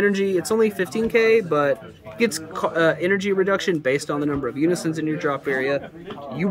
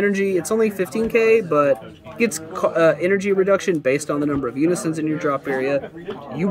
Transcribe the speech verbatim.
energy. It's only fifteen K, but gets uh, energy reduction based on the number of unisons in your drop area. You